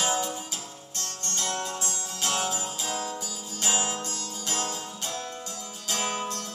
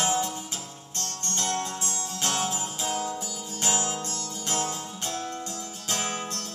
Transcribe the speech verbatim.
(no speech)